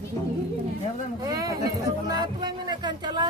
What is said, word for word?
Eh, na tuwing minakan chala